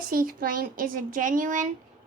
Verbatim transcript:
seaplane is a genuine